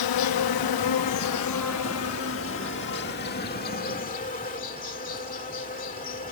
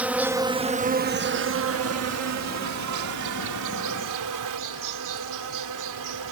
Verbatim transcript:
(no speech)